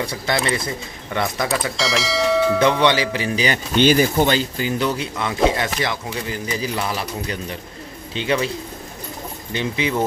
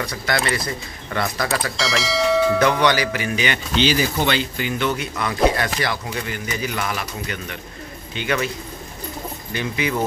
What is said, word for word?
कर सकता है, मेरे से रास्ता कर सकता है भाई। डव वाले परिंदे हैं ये, देखो भाई परिंदों की आंखें ऐसे आंखों के परिंदे हैं जी, लाल आंखों के अंदर, ठीक है भाई। डिम्पी